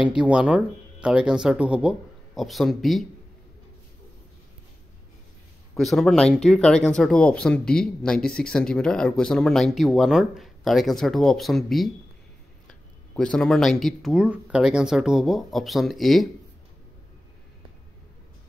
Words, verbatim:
ninety ওৱানৰ correct এনসাৰটো হ'ব option B question number ninety ৰ কাৰেক্ট এনসাৰটো হ'ব অপশন ডি ninety-six সেন্টিমিটাৰ আৰু question number ninety-one ৰ কাৰেক্ট এনসাৰটো হ'ব option B question number ninety-two ৰ কাৰেক্ট এনসাৰটো হ'ব অপশন এ